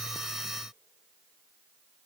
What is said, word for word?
(no speech)